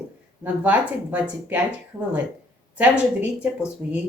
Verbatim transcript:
на двадцять - двадцять п'ять хвилин. Це вже дивіться по своїй